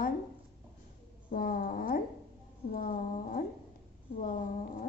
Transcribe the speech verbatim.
one, one, one, one.